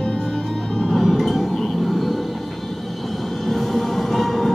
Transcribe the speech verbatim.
(no speech)